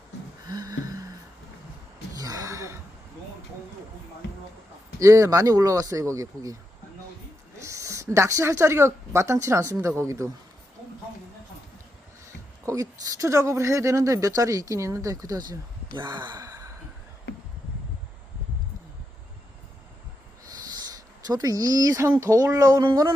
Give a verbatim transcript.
예, 많이 올라왔어요. 거기 고기. 낚시할 자리가 마땅치는 않습니다. 거기도. 거기 수초 작업을 해야 되는데 몇 자리 있긴 있는데 그다지. 야, 저도 이 이상 더 올라오는 거는